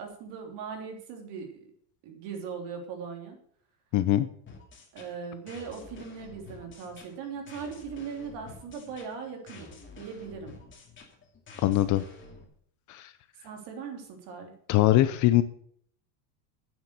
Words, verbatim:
Aslında maliyetsiz bir gezi oluyor Polonya. Hı hı. Ee, ve o filmleri de izlemeni tavsiye ederim. Ya tarih filmlerine de aslında bayağı yakınım diyebilirim. Anladım. Sen sever misin tarih? Tarih film